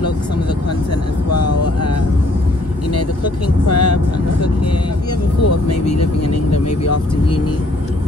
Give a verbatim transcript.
Look, some of the content as well. Um, you know, the cooking prep and the cooking. Have you ever thought of maybe living in England, maybe after uni?